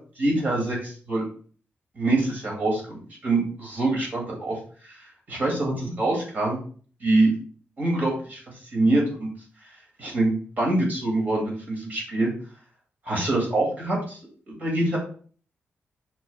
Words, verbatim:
G T A sechs soll nächstes Jahr rauskommen. Ich bin so gespannt darauf. Ich weiß noch, als es rauskam, wie unglaublich fasziniert und ich in den Bann gezogen worden bin von diesem Spiel. Hast du das auch gehabt bei G T A?